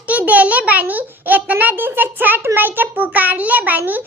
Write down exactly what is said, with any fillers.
देले बानी, इतना दिन से छठ माई के पुकारले बानी,